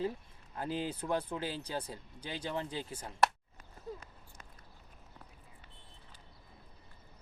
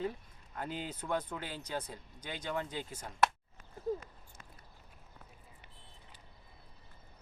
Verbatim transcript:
आणि सुभाष चोडे यांची असेल. जय जवान जय किसान.